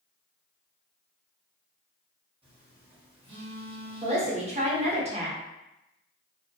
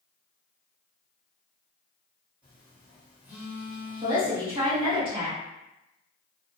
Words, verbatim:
Felicity tried another tack.